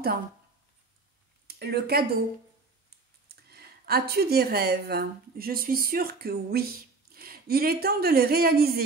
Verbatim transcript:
Le cadeau. As-tu des rêves? Je suis sûre que oui. Il est temps de les réaliser.